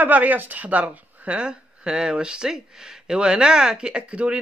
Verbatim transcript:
باغياش تحضر. ها ها واش شتي؟ ايوا هنا كيأكدوا لي